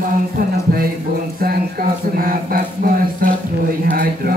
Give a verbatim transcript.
มองพนภัยบุญสังกัสนาบัดบริสุทธิ์รวยหาย